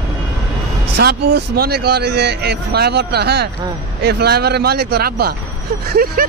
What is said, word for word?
suppose মনে করে যে এই ফ্লাইওভারটা হ্যাঁ এই ফ্লাইওভারের মালিক তোর আব্বা